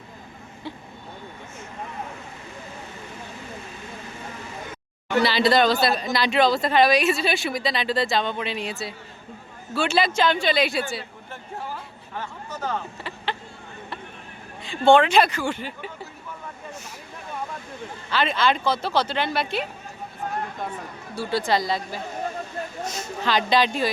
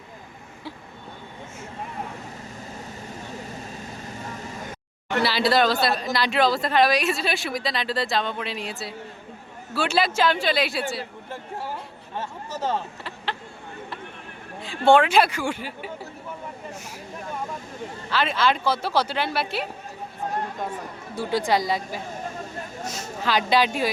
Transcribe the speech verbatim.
নান্টুদার অবস্থা নান্টুর অবস্থা খারাপ হয়ে গেছিল, সুমিতা নান্টুদার জামা পরে নিয়েছে। গুড লাক চাম চলে এসেছে, বড় ঠাকুর। আর আর কত কত রান বাকি? দুটো চার লাগবে, হাড্ডাহাড্ডি হয়ে